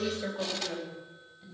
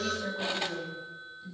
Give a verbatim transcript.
circle together.